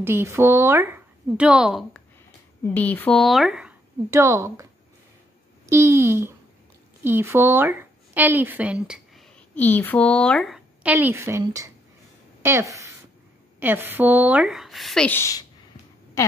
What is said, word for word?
D for dog. D for dog. E. E for elephant. E for elephant. F. F for fish.